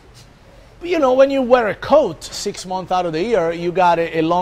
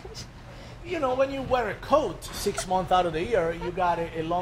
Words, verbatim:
You know, when you wear a coat six months out of the year, you got a, a long